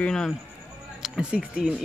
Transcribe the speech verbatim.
on sixteen